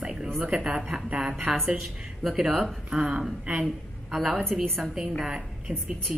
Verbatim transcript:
Likely so. Look at that, pa that passage, look it up, um, and allow it to be something that can speak to you.